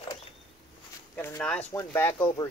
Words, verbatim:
Got a nice one back over